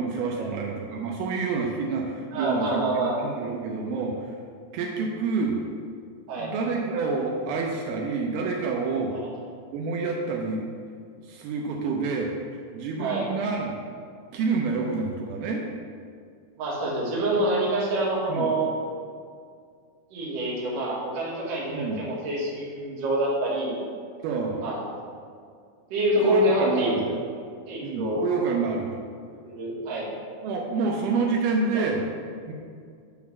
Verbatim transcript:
世話してあげるとか、まあ、そういうようなみんなような感じなんだろうけども、結局誰かを愛したり誰かを思いやったりすることで自分が気分が良くなるとかね。まあそうですね、自分の何かしらのこの、うん、いい影響が他の方にとっても精神上だったり、そう、まあ、っていうところでは影響を高揚感がある。はい、もう、もうその時点で